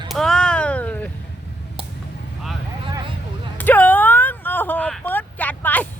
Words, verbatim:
เออจึงโอ้โหเปิดจัดไป